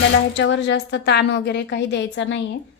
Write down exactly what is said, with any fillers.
आपल्याला ह्याच्यावर जास्त ताण वगैरे काही द्यायचा नाहीये.